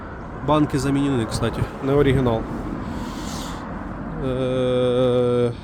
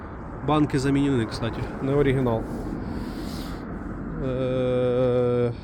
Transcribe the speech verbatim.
Банки замінені, кстати, не оригінал.